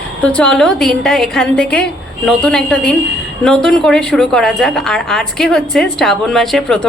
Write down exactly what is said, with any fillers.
তো চলো দিনটা এখান থেকে নতুন একটা দিন নতুন করে শুরু করা যাক। আর আজকে হচ্ছে শ্রাবণ মাসের প্রথম